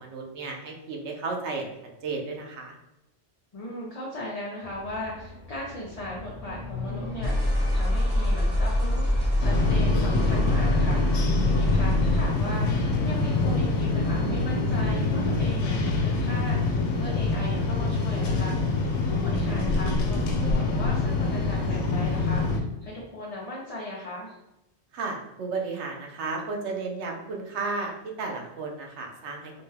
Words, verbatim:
มนุษย์เนี่ยให้ทีมได้เข้าใจอย่างชัดเจนด้วยนะคะ อืมเข้าใจแล้วนะคะว่าการสื่อสารบทบาทของมนุษย์เนี่ยทำให้ทีมมันรับรู้ชัดเจนสำคัญมากนะคะทีนี้คะถ้าหากว่ายังมีคนในทีมนะคะไม่มั่นใจว่าตัวเองเนี่ยมีคุณค่าเมื่อ เอ ไอ เข้ามาช่วยนะคะผู้บริหารคะควรพูดหรือว่าสร้างบรรยากาศแบบไหนนะคะให้ทุกคนนะมั่นใจอะคะค่ะผู้บริหารนะคะควรจะเน้นย้ำคุณค่าที่แต่ละคนนะคะสร้างให้กับ